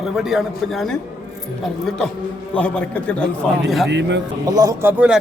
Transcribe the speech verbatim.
മറുപടിയാണ് ഇപ്പൊ ഞാൻ പറഞ്ഞത് കേട്ടോ. അള്ളാഹു ബർക്കത്ത്, അള്ളാഹു കബൂൽ